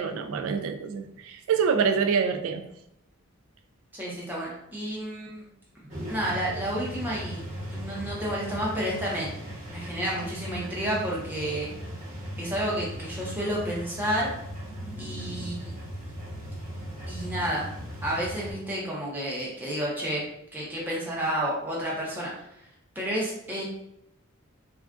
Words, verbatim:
normalmente. Entonces, eso me parecería divertido. Sí, sí, está bueno. Y nada, la, la última, y no, no te molesta más, pero esta me, me genera muchísima intriga porque es algo que, que yo suelo pensar y, y nada, a veces, viste, como que, que digo, che, ¿qué, qué pensará otra persona? Pero es, eh,